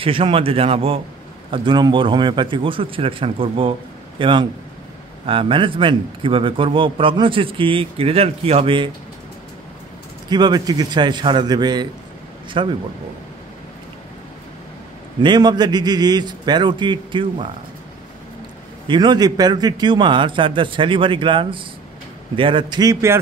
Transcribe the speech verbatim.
সে সম্বন্ধে জানাবো। আর দু নম্বর হোমিওপ্যাথিক ওষুধ সিলেকশন করব এবং ম্যানেজমেন্ট কিভাবে করব, প্রগনোসিস কী, রেজাল্ট কী হবে, কিভাবে চিকিৎসায় সাড়া দেবে, সবই বলবো। Name of the disease is parotid tumor. You know the parotid tumors are the salivary glands. There are three pairs